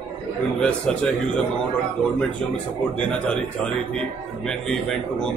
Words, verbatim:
to invest such a huge amount और government जो हमें सपोर्ट देना चाह रही चाह रही थी. When we went to